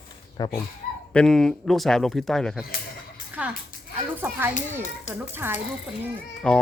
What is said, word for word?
ครับผมเป็นลูกสาวหลวงพี่ต้อยเหรอครับค่ะลูกสะใภ้นี่ส่วนลูกชายลูกคนนี้อ๋อ